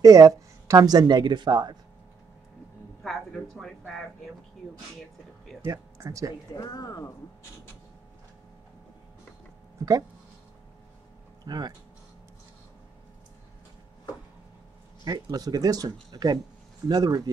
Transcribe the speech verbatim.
fifth times the negative five. Positive twenty-five m cubed e to the fifth. Yep, that's it. Oh. Okay? All right. Okay, let's look at this one. Okay, another review.